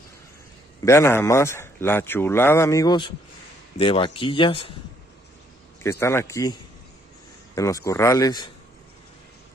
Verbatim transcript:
Vean nada más la chulada, amigos, de vaquillas que están aquí en los corrales